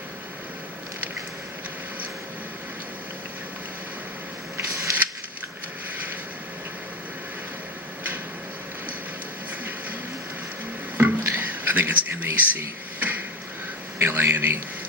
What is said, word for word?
I think it's M A C L A N E.